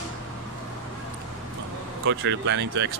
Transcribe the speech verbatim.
Coach, are you planning to expand